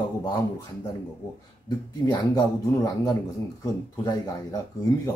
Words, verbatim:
가고 마음으로 간다는 거고, 느낌이 안 가고 눈으로 안 가는 것은 그건 도자기가 아니라 그 의미가